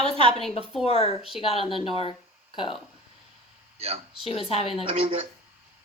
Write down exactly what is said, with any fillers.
was happening before she got on the Norco. Yeah. She was having the... I mean, the,